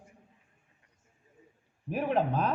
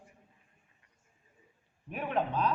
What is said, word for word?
మీరు కూడా అమ్మా